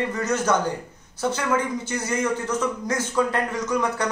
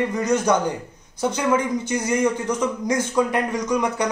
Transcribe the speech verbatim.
Videos डालें। सबसे बड़ी चीज यही होती है दोस्तों, मिक्स्ड कंटेंट बिल्कुल मत करना।